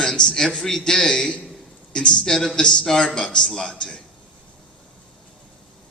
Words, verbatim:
every day instead of the Starbucks latte.